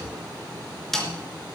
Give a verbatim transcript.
(no speech)